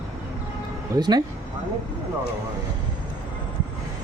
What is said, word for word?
বুঝিস নাই